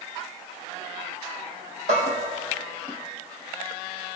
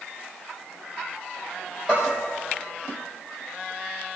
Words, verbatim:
(no speech)